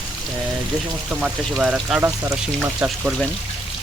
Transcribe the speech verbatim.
যে সমস্ত মাছ চাষি ভাইরা কাটা ছাড়া শিং মাছ চাষ করবেন